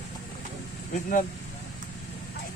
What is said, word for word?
Business